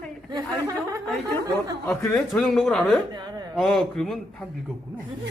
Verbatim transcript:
알죠? 알죠? 어, 아 그래? 저녁록을 알아요? 네, 알아요. 어 그러면 다 읽었구나.